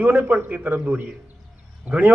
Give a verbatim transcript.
પણ તે તરફ દોરીએ. ઘણી